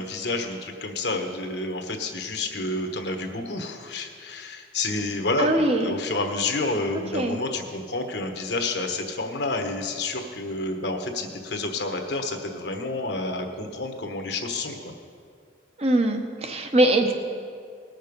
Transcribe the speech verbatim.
visage ou un truc comme ça. Euh, en fait, c'est juste que tu en as vu beaucoup. C'est voilà, Ah au oui, fur et à mesure, euh, au bout d'un moment, OK. tu comprends qu'un visage ça a cette forme-là, et c'est sûr que, bah, en fait, si tu es très observateur, ça t'aide vraiment à comprendre comment les choses sont, quoi. Mmh. Mais et